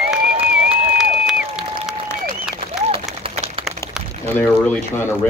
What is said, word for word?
And they were really trying to